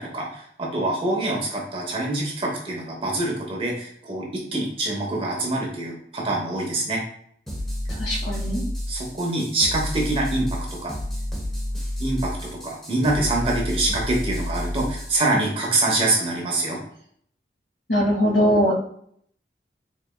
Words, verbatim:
とか、あとは方言を使ったチャレンジ企画っていうのがバズることで、こう一気に注目が集まるというパターンが多いですね。確かに。そこに視覚的なインパクトか、インパクトとか、みんなで参加できる仕掛けっていうのがあると、さらに拡散しやすくなりますよ。なるほど。